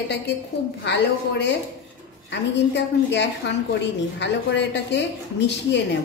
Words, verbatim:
এটাকে খুব ভালো করে, আমি কিন্তু এখন গ্যাস অন করিনি, ভালো করে এটাকে মিশিয়ে নেব।